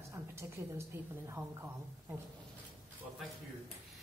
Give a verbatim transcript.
and particularly those people in Hong Kong. Thank you. Well, thank you.